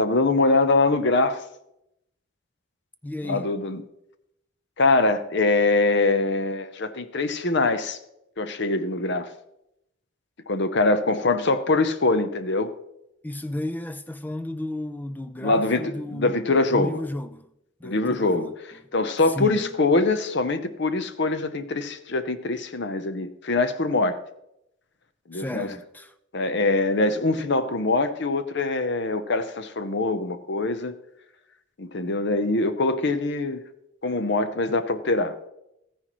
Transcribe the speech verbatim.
Tava dando uma olhada lá no gráfico. E aí? Lá do, do... Cara, é... já tem três finais que eu achei ali no gráfico. E quando o cara, conforme só por escolha, entendeu? Isso daí você tá falando do, do gráfico? Lá do, Vit... do... da Vitura Jogo. Do livro Jogo. Do livro Jogo. Então, só Sim. por escolhas, somente por escolha, já tem três, já tem três finais ali. Finais por morte. Entendeu? Certo. É, é, um final por morte e o outro é o cara se transformou em alguma coisa, entendeu? Daí eu coloquei ele como morte, mas dá para alterar.